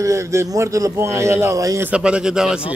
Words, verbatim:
De, de muerto lo pongan ahí al lado, ahí en esa pared que estaba así.